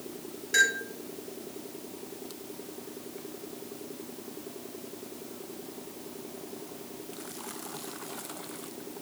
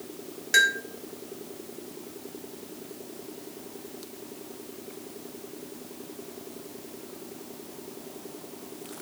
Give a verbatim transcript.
(no speech)